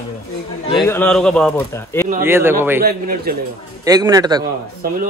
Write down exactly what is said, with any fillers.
ये अनारों का बाप होता है। एक ये देखो भाई, एक मिनट चलेगा, एक मिनट तक समझ लो।